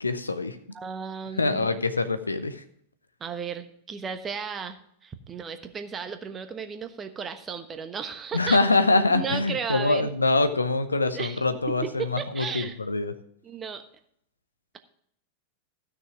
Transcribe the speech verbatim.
¿Qué soy? ¿O a Am, qué se refiere? a ver, quizás sea... No, es que pensaba, lo primero que me vino fue el corazón, pero no, no creo, a ¿Cómo? ver. No, como un corazón roto va a ser más útil, por Dios. No,